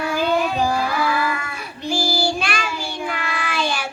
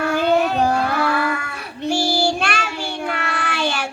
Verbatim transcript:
വിഘ്നനായക